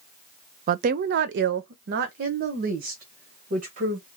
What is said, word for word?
But they were not ill, not in the least, which proved